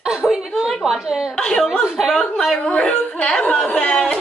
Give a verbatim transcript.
We need to like watch it. I almost broke my roof and my bed.